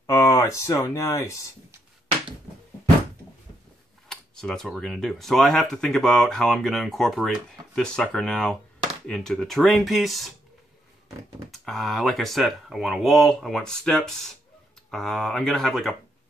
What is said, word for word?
Oh, it's so nice. So that's what we're going to do. So I have to think about how I'm going to incorporate this sucker now into the terrain piece. Uh, like I said, I want a wall, I want steps. Uh, I'm going to have like a